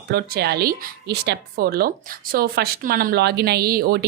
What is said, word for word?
Upload చేయాలి ఈ step ఫోర్లో. సో ఫస్ట్ మనం లాగిన్ అయ్యి ఓటీ